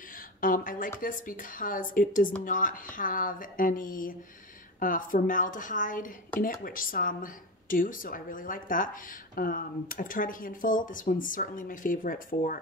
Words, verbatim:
Um, I like this because it does not have any uh, formaldehyde in it, which some do, so I really like that. Um, I've tried a handful. This one's certainly my favorite for